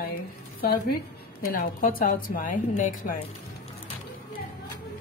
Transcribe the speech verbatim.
my fabric, then I'll cut out my neckline.